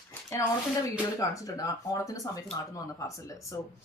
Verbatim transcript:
ഞാൻ ഓണത്തിന്റെ വീഡിയോയിൽ കാണിച്ചിട്ടുണ്ട്, ഓണത്തിന്റെ സമയത്ത് നാട്ടിൽ നിന്ന് വന്ന പാർസല്. സോ